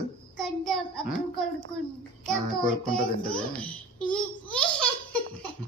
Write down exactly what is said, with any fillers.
కోరుకుంటా తింటది.